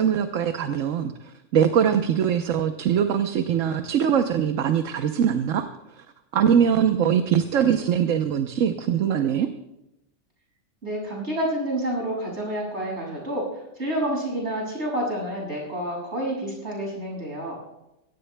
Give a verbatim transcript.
정형외과에 가면 내 거랑 비교해서 진료 방식이나 치료 과정이 많이 다르진 않나? 아니면 거의 비슷하게 진행되는 건지 궁금하네. 네, 감기 같은 증상으로 가정의학과에 가셔도 진료 방식이나 치료 과정은 내과와 거의 비슷하게 진행돼요.